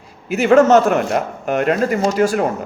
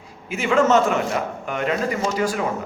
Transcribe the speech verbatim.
ഇത് ഇവിടെ മാത്രമല്ല, രണ്ട് തിമോത്തിയോസിലും ഉണ്ട്.